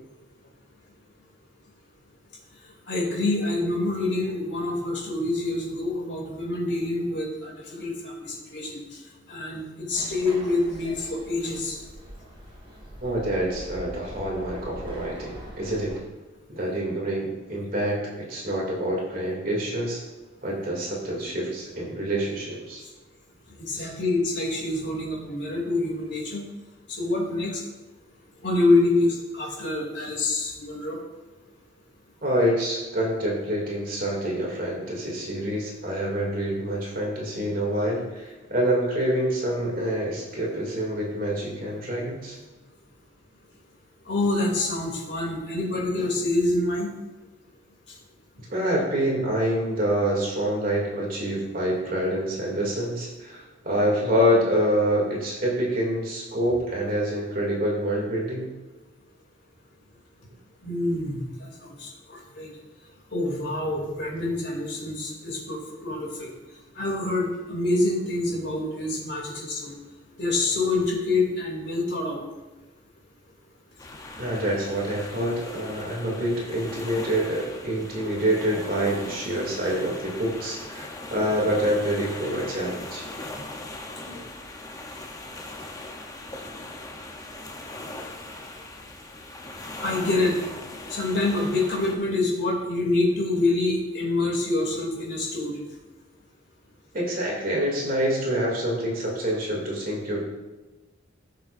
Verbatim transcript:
I agree. I remember reading one of her stories years ago about women dealing with a difficult family situation, and it stayed with me for ages. Oh, that's uh, the hallmark of her writing, isn't it? The lingering impact. It's not about grand gestures, but the subtle shifts in relationships. Exactly, it's like she is holding up a mirror to human nature. So, what next on your reading list after Alice Munro? Uh, it's contemplating starting a fantasy series. I haven't read much fantasy in a while, and I'm craving some uh, escapism with magic and dragons. Oh, that sounds fun. Any particular series in mind? I've been eyeing the Stormlight achieved by Brandon Sanderson's. I've heard uh, it's epic in scope and has incredible world building. Hmm, that sounds great. Oh wow, Brandon Sanderson's is prof- prolific. I've heard amazing things about his magic system. They're so intricate and well thought out. Yeah, that's what I've heard. Uh, I'm a bit intimidated, intimidated by the sheer size of the books, uh, but I'm ready for a challenge. I get it. Sometimes a big commitment is what you need to really immerse yourself in a story. Exactly, and it's nice to have something substantial to sink your